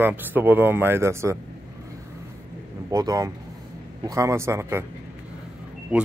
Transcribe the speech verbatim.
Pista bodom maydasi. Bodom. Bu hammasiniqi.